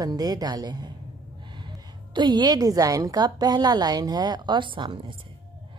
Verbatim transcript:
फंदे डाले हैं। तो ये डिजाइन का पहला लाइन है और सामने से